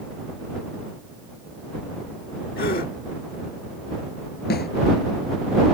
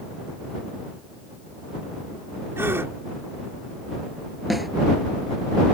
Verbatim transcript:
(no speech)